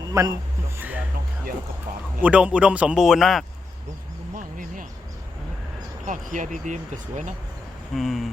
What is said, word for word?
มันอุดมอุดมสมบูรณ์มากอุดมสมบูรณ์มากนี่เนี่ยถ้าเคลียร์ดีๆมันจะสวยนะอืม